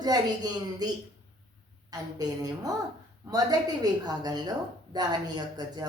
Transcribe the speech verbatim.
జరిగింది అంటేనేమో మొదటి విభాగంలో దాని యొక్క